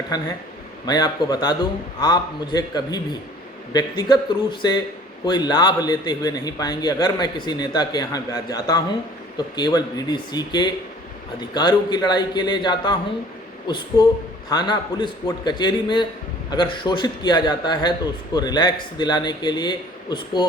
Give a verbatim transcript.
संगठन है। मैं आपको बता दूं, आप मुझे कभी भी व्यक्तिगत रूप से कोई लाभ लेते हुए नहीं पाएंगे। अगर मैं किसी नेता के यहाँ जाता हूँ तो केवल बीडीसी के अधिकारियों की लड़ाई के लिए जाता हूँ। उसको थाना, पुलिस, कोर्ट कचहरी में अगर शोषित किया जाता है तो उसको रिलैक्स दिलाने के लिए, उसको